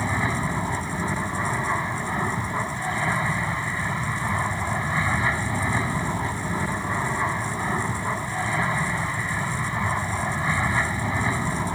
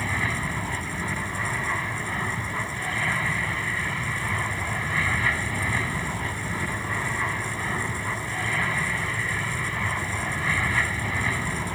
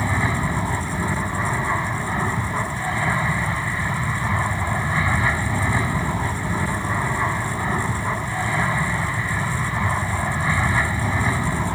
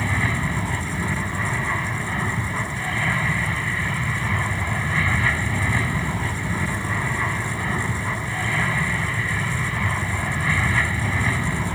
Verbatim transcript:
(no speech)